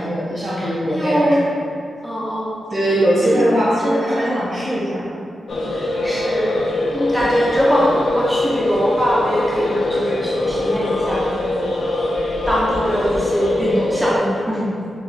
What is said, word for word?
的，像是国内的。嗯嗯。对，有机会的话，其实特别想试一下。是，嗯，感觉之后如果去旅游的话，我也可以就是去体验一下当地的一些运动项目。嗯。